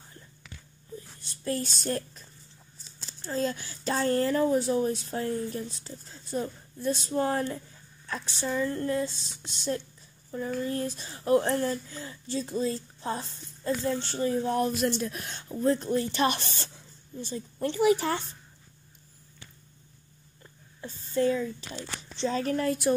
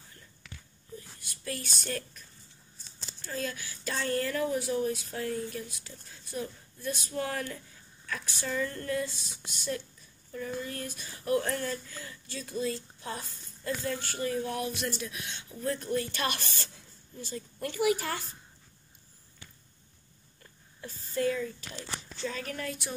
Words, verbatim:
He's basic. Oh yeah, Diana was always fighting against him. So this one, Axarnus, sick, whatever he is. Oh, and then Jigglypuff eventually evolves into Wigglytuff. It's like Wigglytuff. A fairy type. Dragonites